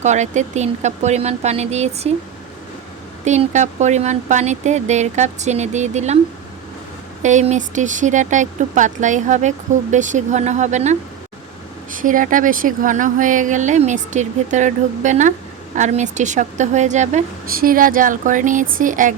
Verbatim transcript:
কড়াইতে তিন কাপ পরিমাণ পানি দিয়েছি। তিন কাপ পরিমাণ পানিতে দেড় কাপ চিনি দিয়ে দিলাম। এই মিষ্টির শিরাটা একটু পাতলাই হবে, খুব বেশি ঘন হবে না। শিরাটা বেশি ঘন হয়ে গেলে মিষ্টির ভিতরে ঢুকবে না আর মিষ্টি শক্ত হয়ে যাবে। শিরা জাল করে নিয়েছি। এক